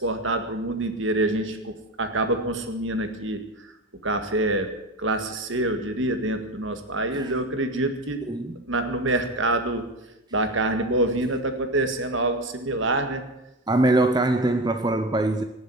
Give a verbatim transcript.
exportado para o mundo inteiro e a gente acaba consumindo aqui o café classe C, eu diria, dentro do nosso país, eu acredito que na, no mercado da carne bovina está acontecendo algo similar, né? A melhor carne está indo para fora do país.